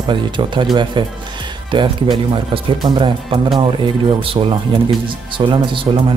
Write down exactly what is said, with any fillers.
बस ये चौथा जो एफ़ है, तो एफ़ की वैल्यू हमारे पास फिर पंद्रह है। पंद्रह और एक जो है वो सोलह, यानी कि सोलह में से सोलह